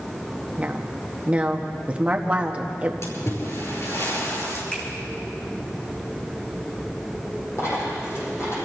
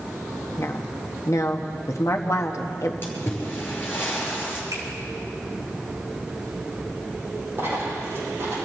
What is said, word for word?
No, no, with Mark Wilder, it...